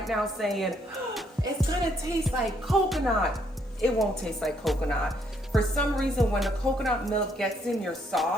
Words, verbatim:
now saying, it's gonna taste like coconut. It won't taste like coconut. For some reason, when the coconut milk gets in your sauce,